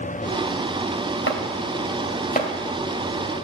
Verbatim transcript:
(no speech)